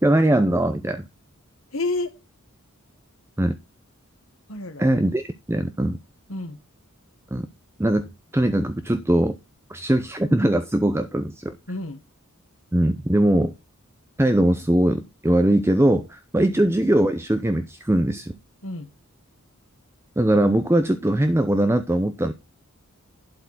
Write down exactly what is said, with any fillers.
今日何やんのみたいな。えー、うん。あらら。え、でみたいな。うん。うん。うん。なんか、とにかくちょっと、口の利き方がすごかったんですよ。うん。うん。でも、態度もすごい悪いけど、まあ、一応授業は一生懸命聞くんですよ。うん。だから僕はちょっと変な子だなとは思ったの。